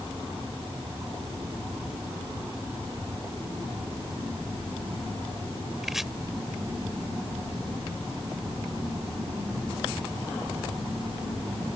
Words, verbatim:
(no speech)